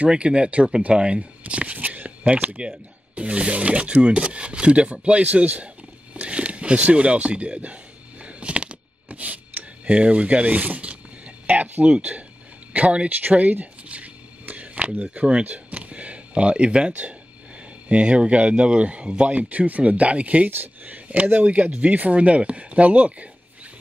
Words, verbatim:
drinking that turpentine. Thanks again. There we go. We got two in two different places. Let's see what else he did. Here we've got a Absolute Carnage trade from the current uh, event. And here we got another volume two from the Donny Cates. And then we got V for Vendetta. Now look,